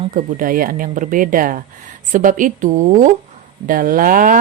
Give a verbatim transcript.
kebudayaan yang berbeda. Sebab itu, dalam